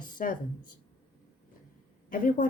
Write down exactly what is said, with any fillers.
sevens. Everyone